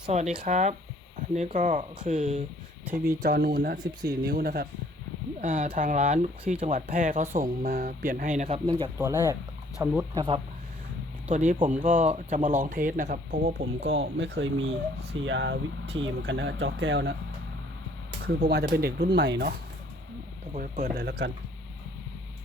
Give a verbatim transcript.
สวัสดีครับอันนี้ก็คือทีวีจอนูนนะสิบสี่นิ้วนะครับทางร้านที่จังหวัดแพร่เขาส่งมาเปลี่ยนให้นะครับเนื่องจากตัวแรกชำรุดนะครับตัวนี้ผมก็จะมาลองเทสนะครับเพราะว่าผมก็ไม่เคยมี ซี อาร์ วี ที เหมือนกันนะจอแก้วนะคือผมอาจจะเป็นเด็กรุ่นใหม่เนาะเปิดเลยแล้วกัน